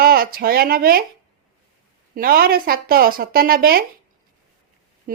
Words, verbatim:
ଛୟାନବେ, ନଅରେ ସାତ ସତାନବେ।